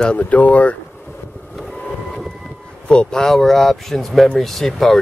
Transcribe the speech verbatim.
on the door. Full power options, memory seat, power